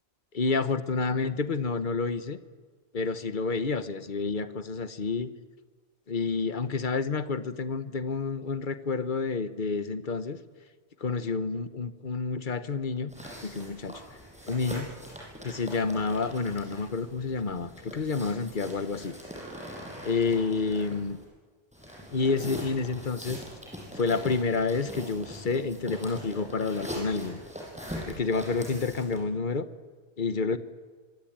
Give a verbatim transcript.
Y afortunadamente pues no, no lo hice, pero sí lo veía, o sea, sí veía cosas así. Y aunque sabes, me acuerdo, tengo un, tengo un, un recuerdo de, de ese entonces, que conocí un, un, un muchacho, un niño, que que un muchacho, un niño que se llamaba, bueno, no, no me acuerdo cómo se llamaba, creo que se llamaba Santiago o algo así. Eh, y, ese, y en ese entonces fue la primera vez que yo usé el teléfono fijo para hablar con alguien. Porque yo me acuerdo que intercambiamos número y yo lo,